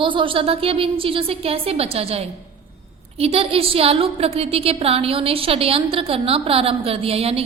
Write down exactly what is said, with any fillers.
वो सोचता था कि अब इन चीजों से कैसे बचा जाए। इधर ईर्ष्यालु प्रकृति के प्राणियों ने षड्यंत्र करना प्रारंभ कर दिया, यानी